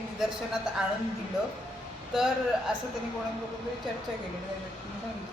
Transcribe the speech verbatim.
निदर्शनात आणून दिलं तर असं त्यांनी कोणाबरोबर चर्चा केली. त्या व्यक्तीने सांगितलं